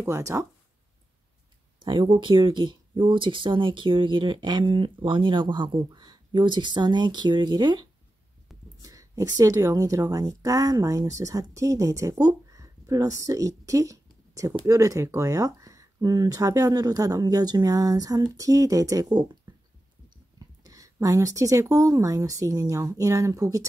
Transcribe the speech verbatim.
구하죠. 자, 요거 기울기, 요 직선의 기울기를 엠 원이라고 하고 요 직선의 기울기를 x에도 영이 들어가니까 마이너스 사 티 네 제곱 플러스 이 티 제곱 요래 될 거예요. 음, 좌변으로 다 넘겨주면 삼 티 네 제곱 마이너스 t제곱 마이너스 이는 영이라는 보기